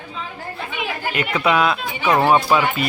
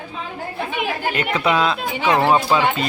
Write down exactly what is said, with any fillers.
ਇੱਕ ਤਾਂ ਘਰੋਂ ਆਪਾਂ ਰੁਪਈਏ